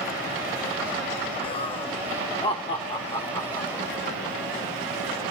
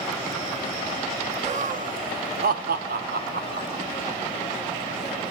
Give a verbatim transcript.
(no speech)